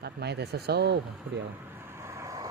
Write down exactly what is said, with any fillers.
ตัดไม้แต่โซ่เดียว